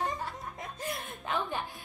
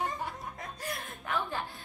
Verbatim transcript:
Tahu nggak?